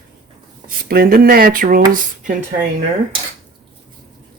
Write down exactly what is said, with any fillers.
Splenda Naturals container.